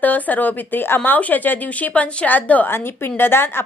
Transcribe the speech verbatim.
सर्व पित्री अमावस्याच्या दिवशी पण श्राद्ध आणि पिंडदान